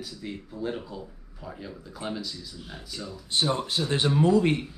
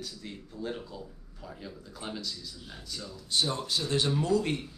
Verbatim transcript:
It's the political part, yeah, with the clemencies and that. So, so, so there's a movie